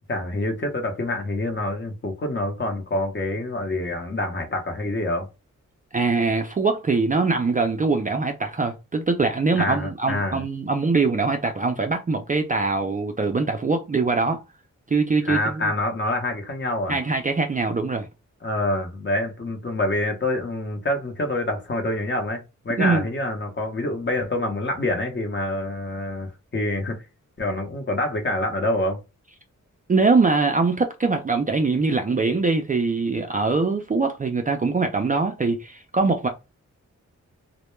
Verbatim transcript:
Cả hình như trước tôi đọc trên mạng hình như nó Phú Quốc nó còn có cái gọi gì à, đảo hải tặc à hay cái gì không? À, Phú Quốc thì nó nằm gần cái quần đảo Hải Tặc thôi, tức tức là nếu mà ông À ông à ông ông muốn đi quần đảo Hải Tặc là ông phải bắt một cái tàu từ bến tàu Phú Quốc đi qua đó, chứ chứ chứ, chứ à à nó nó là hai cái khác nhau à? hai hai cái khác nhau, đúng rồi. Ờ, đấy tôi, tôi, bởi vì tôi ừ, chắc trước tôi đọc xong rồi tôi nhớ nhầm ấy, với cả hình Ừ. như là nó có ví dụ bây giờ tôi mà muốn lặn biển ấy thì mà thì kiểu nó cũng có đắt với cả lặn ở đâu không? Nếu mà ông thích cái hoạt động trải nghiệm như lặn biển đi thì ở Phú Quốc thì người ta cũng có hoạt động đó, thì có một